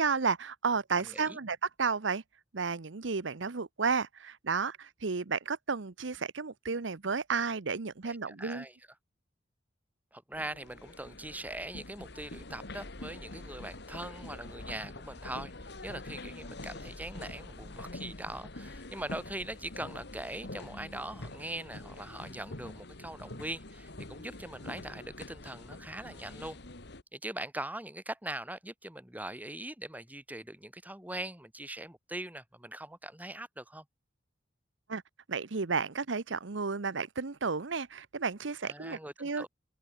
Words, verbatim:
do là, ờ, tại Bạn sao nghĩ mình lại bắt đầu vậy? Và những gì bạn đã vượt qua. Đó, thì bạn có từng chia sẻ cái mục tiêu này với ai để nhận thêm động viên? ai hả? Thật ra thì mình cũng từng chia sẻ những cái mục tiêu luyện tập đó với những cái người bạn thân hoặc là người nhà của mình thôi, nhất là khi, kiểu như, mình cảm thấy chán nản, buồn bực gì đó. Nhưng mà đôi khi nó chỉ cần là kể cho một ai đó họ nghe nè, hoặc là họ nhận được một cái câu động viên thì cũng giúp cho mình lấy lại được cái tinh thần nó khá là nhanh luôn. Vậy chứ bạn có những cái cách nào đó giúp cho mình gợi ý để mà duy trì được những cái thói quen mình chia sẻ mục tiêu nè, mà mình không có cảm thấy áp lực không? À, vậy thì bạn có thể chọn người mà bạn tin tưởng nè, để bạn chia sẻ cái À, mục người tin tiêu. tưởng.